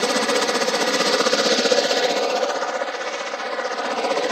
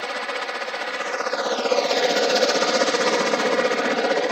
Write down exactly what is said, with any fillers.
(no speech)